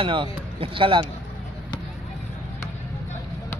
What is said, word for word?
Ano, ka lang.